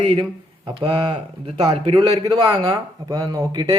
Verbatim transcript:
തീരും. അപ്പൊ ഇത് താല്പര്യമുള്ളവർക്ക് ഇത് വാങ്ങാം. അപ്പൊ നോക്കിയിട്ട്